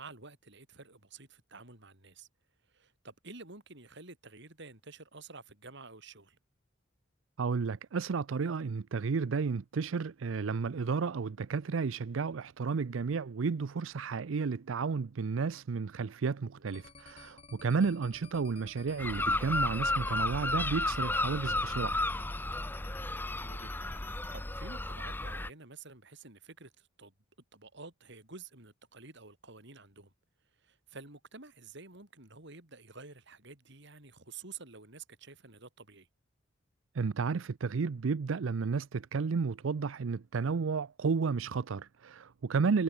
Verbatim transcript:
مع الوقت لقيت فرق بسيط في التعامل مع الناس. طب إيه اللي ممكن يخلي التغيير ده ينتشر أسرع في الجامعة أو الشغل؟ هاقول لك، أسرع طريقة إن التغيير ده ينتشر آآ لمّا الإدارة أو الدكاترة يشجعوا احترام الجميع ويدّوا فرصة حقيقية للتعاون بين ناس من خلفيات مختلفة، وكمان الأنشطة والمشاريع اللي بتجمّع ناس متنوعة ده بيكسر الحواجز بسرعة. جدا. طب في مجتمعات معينة مثلا بحس إن فكرة التط- الطبقات هي جزء من التقاليد أو القوانين عندهم، فالمجتمع إزاي ممكن إن هو يبدأ يغير الحاجات دي، يعني خصوصا لو الناس كانت شايفة إن ده الطبيعي؟ أنت عارف التغيير بيبدأ لمّا الناس تتكلم وتوضّح إن التنوع قوة مش خطر، وكمان